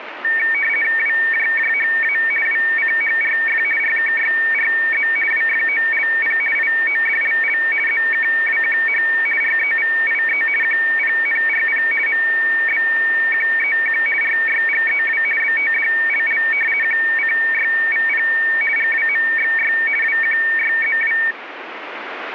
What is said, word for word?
(no speech)